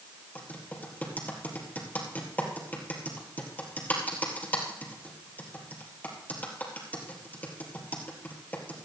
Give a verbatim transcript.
(no speech)